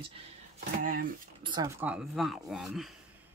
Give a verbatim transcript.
Um, so I've got that one.